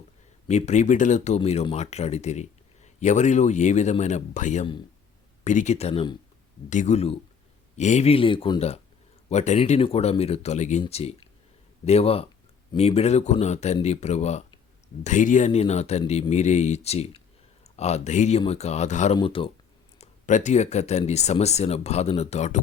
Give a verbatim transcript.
మీ ప్రియబిడ్డలతో మీరు మాట్లాడితిరి. ఎవరిలో ఏ విధమైన భయం, పిరికితనం, దిగులు ఏవీ లేకుండా వాటన్నిటిని కూడా మీరు తొలగించి, దేవా మీ బిడ్డలకు నా తండ్రి ప్రభువా ధైర్యాన్ని నా తండ్రి మీరే ఇచ్చి, ఆ ధైర్యం యొక్క ఆధారముతో ప్రతి ఒక్క తండ్రి సమస్యను బాధను దాటు